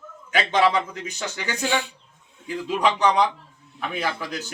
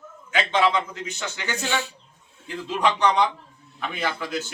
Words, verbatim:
একবার আমার প্রতি বিশ্বাস রেখেছিলেন, কিন্তু দুর্ভাগ্য আমার, আমি আপনাদের